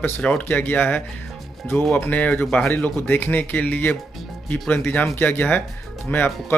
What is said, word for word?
पे सजावट किया गया है, जो अपने जो बाहरी लोग को देखने के लिए भी पूरा इंतजाम किया गया है। तो मैं आपको